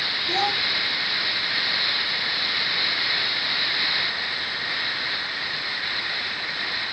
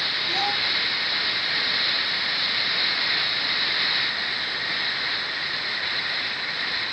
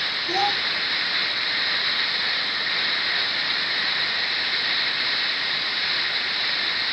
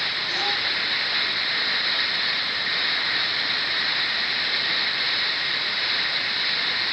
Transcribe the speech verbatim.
Yeah.